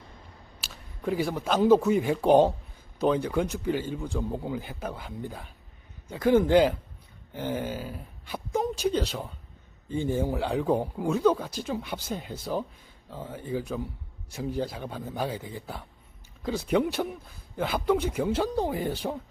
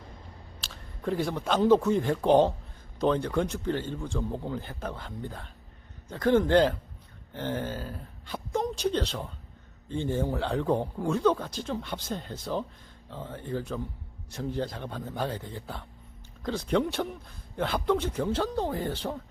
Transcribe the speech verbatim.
그렇게 해서 뭐 땅도 구입했고 또 이제 건축비를 일부 좀 모금을 했다고 합니다. 자, 그런데 에, 합동 측에서 이 내용을 알고 그럼 우리도 같이 좀 합세해서 어, 이걸 좀 성지화 작업하는 데 막아야 되겠다. 그래서 경천 합동측 경천동회에서